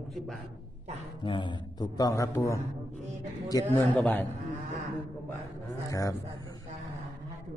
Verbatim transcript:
สิบบาทอ่าถูกต้องครับปูเจ็ดหมื่นกว่าบาทครับ